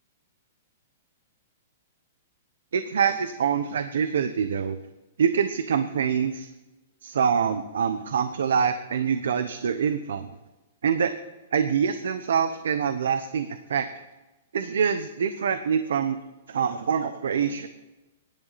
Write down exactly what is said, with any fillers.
It has its own fragility though. You can see campaigns, some um, come to life and you gauge their impact. And the ideas themselves can have lasting effect. It's just differently from uh, form of creation.